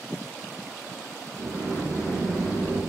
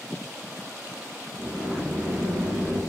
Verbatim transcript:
(no speech)